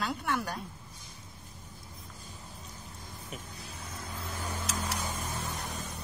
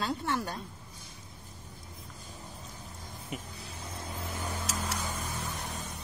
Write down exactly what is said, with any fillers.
nắng năm đó